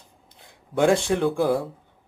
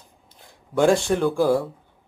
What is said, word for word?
बरेचसे लोक